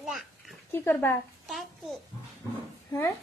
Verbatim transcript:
কি করবা? হ্যাঁ